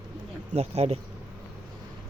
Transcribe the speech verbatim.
দেখা দে